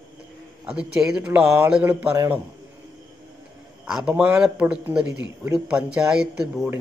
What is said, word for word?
അത് ചെയ്തിട്ടുള്ള ആളുകൾ പറയണം. അപമാനപ്പെടുത്തുന്ന രീതിയിൽ ഒരു പഞ്ചായത്ത് ബോർഡിന്